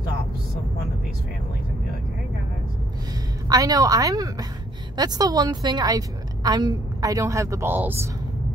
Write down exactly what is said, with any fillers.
stop some one of these families and be like, hey guys. I know, I'm, that's the one thing I've, I'm, I don't have the balls